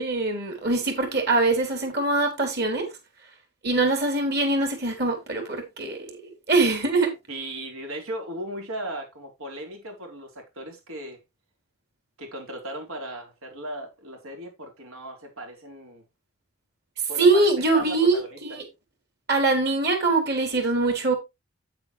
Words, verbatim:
Em, uy, sí, porque a veces hacen como adaptaciones y no las hacen bien y uno se queda como, pero ¿por qué? Y de hecho hubo mucha como polémica por los actores que, que contrataron para hacer la, la serie porque no se parecen, bueno, no Sí, yo respetaban la vi protagonista. que a la niña como que le hicieron mucho